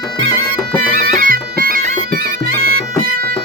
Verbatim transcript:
(no speech)